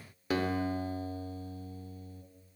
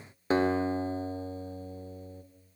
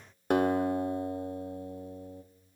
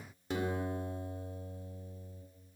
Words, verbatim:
(no speech)